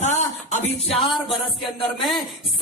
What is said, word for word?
था, अभी चार बरस के अंदर में